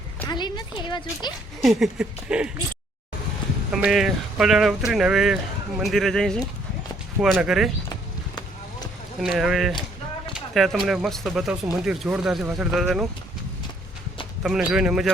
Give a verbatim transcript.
હાલી નથી આવ્યા જો કે અમે પડાણા ઉતરીને હવે મંદિરે જઈએ છીએ ફુવાના ઘરે અને હવે ત્યાં તમને મસ્ત બતાવશું મંદિર જોરદાર છે વાસણ દાદાનું તમને જોઈને મજા